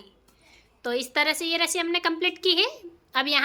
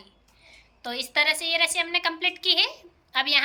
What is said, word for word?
तो इस तरह से ये रस्सी हमने कंप्लीट की है। अब यहाँ